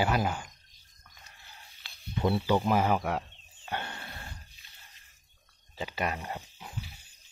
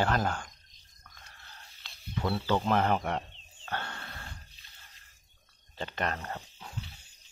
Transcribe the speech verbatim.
พันธุ์ฝนตกมาเขาก็จัดการครับ